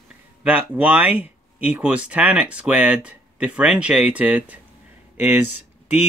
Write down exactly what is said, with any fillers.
that y equals tan x squared differentiated is d